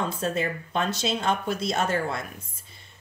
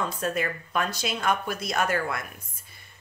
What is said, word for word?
So they're bunching up with the other ones.